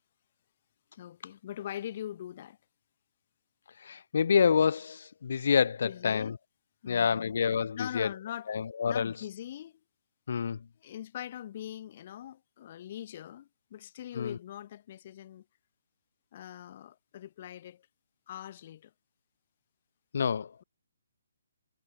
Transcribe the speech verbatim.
Okay, but why did you do that? Maybe I was busy at that Busy? time. Yeah, Okay. maybe I was No, busy no, at no, that not time, or not else. busy. Hmm. In spite of being, you know, uh, leisure, but still you Hmm. ignored that message and uh, replied it hours later. No,